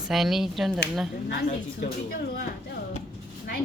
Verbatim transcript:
ใส่นี่จนเดินนะ